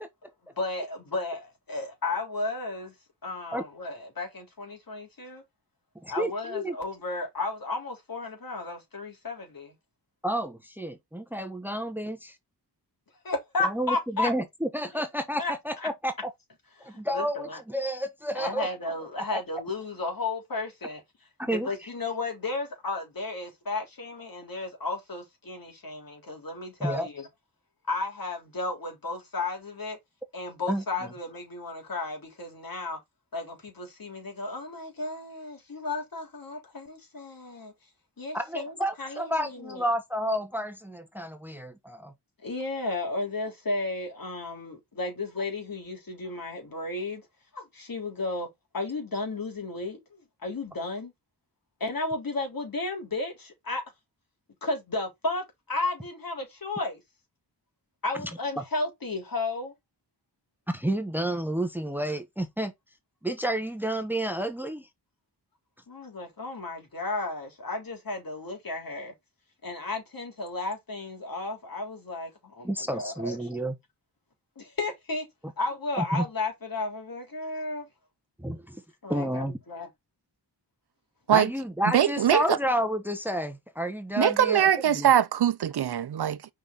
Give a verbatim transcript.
but but I was um what back in twenty twenty-two. I was over. I was almost four hundred pounds. I was three seventy. Oh shit. Okay, we're gone, bitch. Go with the best. Go Listen, with the best. I had to. I had to lose a whole person. But you know what? There's uh, there is fat shaming and there's also skinny shaming. Because let me tell yep. you, I have dealt with both sides of it, and both sides of it make me want to cry. Because now, like when people see me, they go, "Oh my gosh, you lost a whole person." You're I mean, tell somebody you lost a whole person is kind of weird, bro. Yeah, or they'll say, um, like this lady who used to do my braids, she would go, "Are you done losing weight? Are you done?" And I would be like, "Well, damn, bitch, I, cause the fuck, I didn't have a choice. I was unhealthy, ho." Are you done losing weight? Bitch, are you done being ugly? I was like, oh my gosh. I just had to look at her. And I tend to laugh things off. I was like, oh my so gosh. So sweet of you. I will. I'll laugh it off. I'll be like, girl. Oh yeah. Like, you, I make, just make told a, y'all what to say. Are you done? Make Americans ugly? Have couth again. Like,